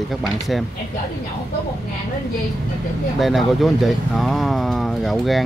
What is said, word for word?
Các bạn xem. Đây nè cô chú anh chị, nó gạo gan